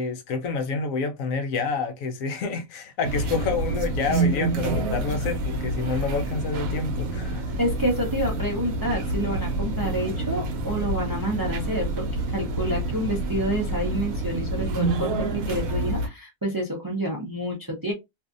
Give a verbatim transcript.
Pues, creo que más bien lo voy a poner ya a que se, a que escoja uno ya hoy día para mandarlo a hacer, porque si no, no va a alcanzar el tiempo. Es que eso te iba a preguntar, si lo van a comprar hecho o lo van a mandar a hacer, porque calcula que un vestido de esa dimensión y sobre todo el corte que quiere tu hija, pues eso conlleva mucho tiempo.